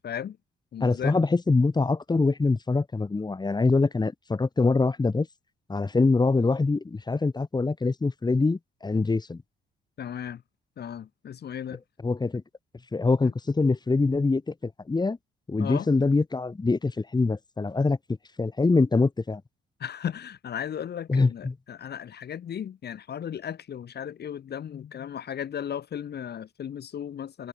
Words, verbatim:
فاهم؟ هم انا ازاي؟ الصراحه بحس بمتعه اكتر واحنا بنتفرج كمجموعه. يعني عايز اقول لك انا اتفرجت مره واحده بس على فيلم رعب لوحدي، مش عارف انت عارفه ولا لا، كان اسمه فريدي اند جيسون. تمام. تمام، اسمه ايه ده؟ هو كانت هو كان قصته ان فريدي ده بيقتل في الحقيقه، اه. وجيسون ده بيطلع بيقتل في الحلم بس، فلو قتلك في في الحلم انت مت فعلا. انا عايز اقول لك ان انا الحاجات دي، يعني حوار الاكل ومش عارف ايه والدم والكلام والحاجات ده، اللي هو فيلم فيلم سو مثلا